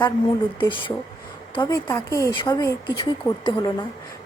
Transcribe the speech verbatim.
তার মূল উদ্দেশ্য। তবে তাকে এসবের কিছুই করতে হলো না।